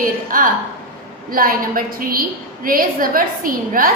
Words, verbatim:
फिर आ line number three रे जबर सीन रा